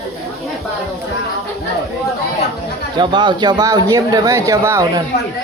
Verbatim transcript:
เจ้าบ่าวเจ้าบ่าวยิ้มได้ไหมเจ้าบ่าวนั่น